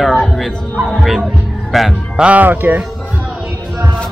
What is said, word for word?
With with pen. Ah, okay.